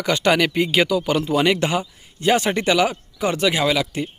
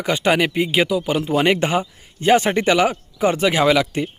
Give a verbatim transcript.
कष्टाने पीक घेतो, परंतु अनेकदा यासाठी त्याला कर्ज घ्यावे लागते।